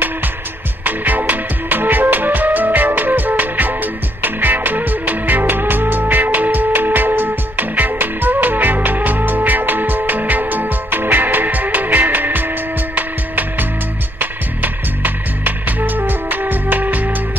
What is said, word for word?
(no speech)